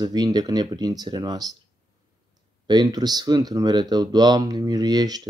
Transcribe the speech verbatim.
să vindecă neputințele noastre. Pentru sfântul numele Tău, Doamne, miluiește!